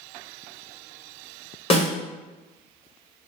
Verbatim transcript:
(no speech)